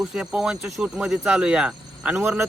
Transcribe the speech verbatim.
पवन shoot मध्ये चालू या आणि वरनं